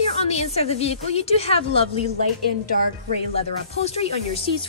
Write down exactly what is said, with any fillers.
Here on the inside of the vehicle, you do have lovely light and dark gray leather upholstery on your seats.